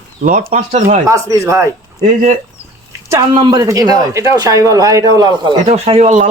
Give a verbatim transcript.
লট পাঁচটার ভাই পাঁচ পিস ভাই। এই যে চার নাম্বার এটা কি ভাই? এটাও শাহিওয়াল ভাই, এটাও লাল কালার, এটাও শাহিওয়াল লাল